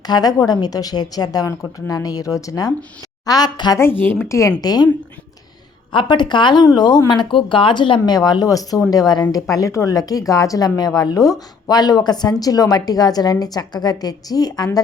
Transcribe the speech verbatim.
కథ కూడా మీతో షేర్ చేద్దాం అనుకుంటున్నాను ఈ రోజున. ఆ కథ ఏమిటి అంటే, అప్పటి కాలంలో మనకు గాజులు అమ్మేవాళ్ళు వస్తూ ఉండేవారండి పల్లెటూళ్ళకి. గాజులు అమ్మేవాళ్ళు వాళ్ళు ఒక సంచిలో మట్టి గాజులన్నీ చక్కగా తెచ్చి అందరి